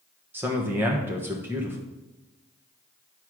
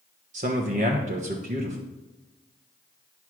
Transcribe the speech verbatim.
Some of the anecdotes are beautiful.